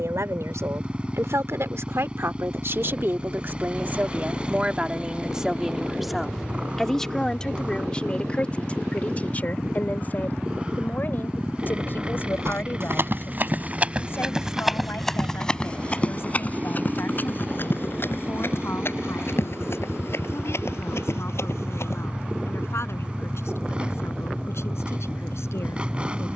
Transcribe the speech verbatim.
eleven years old, and felt that it was quite proper that she should be able to explain to Sylvia more about her name than Sylvia knew herself. As each girl entered the room, she made a curtsy to the pretty teacher, and then said, "Good morning," to the pupils who had already arrived at six. Instead of the small white dress on Phyllis, there was a pink bed, dark and pretty, with four tall high pillows. Sylvia could hold a small boat very well, and her father had purchased a wooden sailboat which he was teaching her to steer.